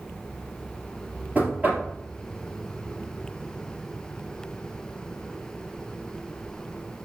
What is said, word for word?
(no speech)